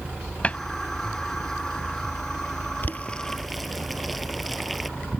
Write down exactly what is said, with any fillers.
(no speech)